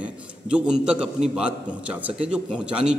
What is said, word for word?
हैं जो उन तक अपनी बात पहुंचा सके, जो पहुंचानी